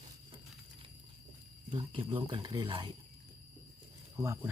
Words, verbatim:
เก็บรวมกันก็ได้หลายเพราะว่า